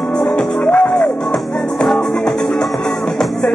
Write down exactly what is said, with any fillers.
(no speech)